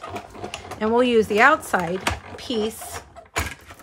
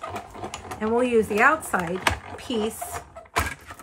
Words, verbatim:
And we'll use the outside piece